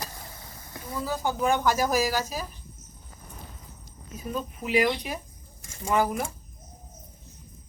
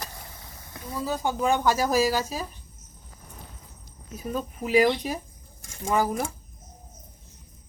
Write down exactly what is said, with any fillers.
বন্ধুরা সব বড়া ভাজা হয়ে গেছে, কি সুন্দর ফুলেওছে বড়াগুলো।